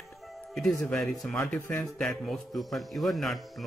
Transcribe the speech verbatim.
It is a very small difference that most people even not know